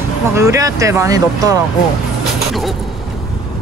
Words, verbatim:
막 요리할 때 많이 넣더라고.